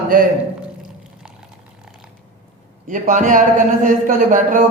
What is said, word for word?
ये पानी ऐड करने से इसका जो बैटर है